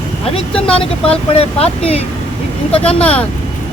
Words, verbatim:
అవిచ్ఛిన్నానికి పాల్పడే పార్టీ ఇంతకన్నా